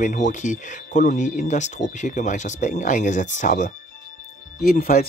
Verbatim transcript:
Wenhoki-Kolonie in das tropische Gemeinschaftsbecken eingesetzt habe. Jedenfalls